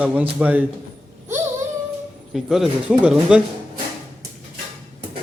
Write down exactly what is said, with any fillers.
વંશભાઈ કંઈક કરે છે. શું કરે વંશભાઈ?